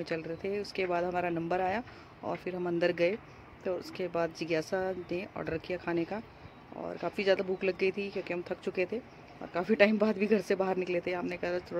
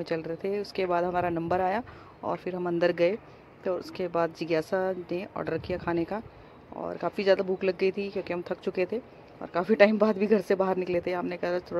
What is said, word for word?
चल रहे थे। उसके बाद हमारा नंबर आया और फिर हम अंदर गए। तो उसके बाद जिज्ञासा ने ऑर्डर किया खाने का और काफ़ी ज़्यादा भूख लग गई थी क्योंकि हम थक चुके थे और काफ़ी टाइम बाद भी घर से बाहर निकले थे। हमने कहा थोड़ा